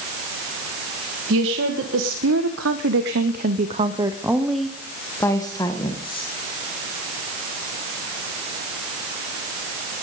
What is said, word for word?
Be assured that the spirit of contradiction can be conquered only by silence.